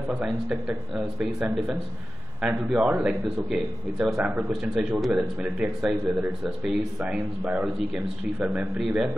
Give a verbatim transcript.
for science, tech, tech uh, space and defense, and it will be all like this. Okay, whichever sample questions I showed you, whether it's military exercise, whether it's uh, space, science, biology, chemistry, from everywhere.